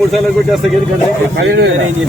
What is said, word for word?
మూడు సార్లు కూడా చేస్తే